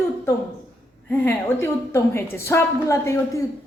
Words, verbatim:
উত্তম, হ্যাঁ হ্যাঁ অতি উত্তম হয়েছে, সবগুলাতেই অতি উত্তম।